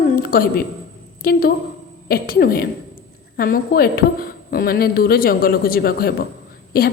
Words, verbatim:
କହିବି, କିନ୍ତୁ ଏଠି ନୁହେଁ, ଆମକୁ ଏଠୁ ମାନେ ଦୂର ଜଙ୍ଗଲକୁ ଯିବାକୁ ହେବ। ଏହା